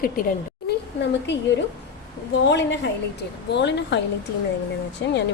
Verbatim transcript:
കിട്ടിയിട്ടുണ്ട്. ഇനി നമുക്ക് ഈ ഒരു വോളിനെ ഹൈലൈറ്റ് ചെയ്യണം. വോളിനെ ഹൈലൈറ്റ് ചെയ്യുന്നത് എങ്ങനെയാണെന്ന് വെച്ചാൽ ഞാൻ